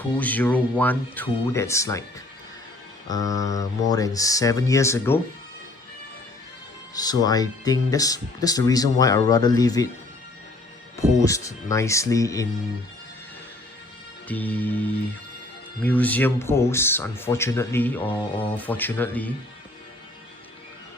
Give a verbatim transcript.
two thousand twelve, that's like uh, more than seven years ago. So I think that's that's the reason why I'd rather leave it posed nicely in the museum pose, unfortunately or, or fortunately.